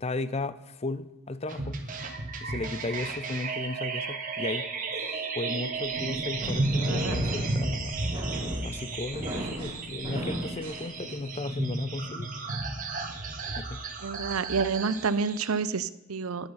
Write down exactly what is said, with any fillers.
está dedicada full al trabajo. Y si le quitáis eso, su mente ya no sabe qué hacer. Y ahí, pues mucho que se por a psicólogos, porque la gente se dio cuenta que no estaba haciendo nada con su vida. Es verdad, y además también yo a veces digo,